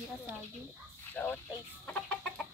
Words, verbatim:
Kasagi. So, taste.